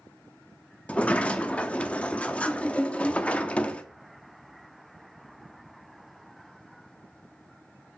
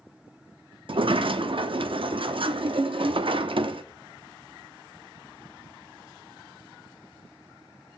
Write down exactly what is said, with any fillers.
(no speech)